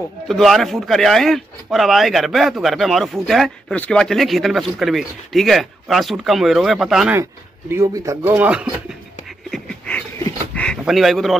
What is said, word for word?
तो दोबारा ने शूट कर आए और अब आए घर पे, तो घर पे हमारा शूट है, फिर उसके बाद चले खेतन पे शूट करवे, ठीक है। और आज शूट कम हो रहा है, पता ना डीओ भी थक गो अपनी भाई को तो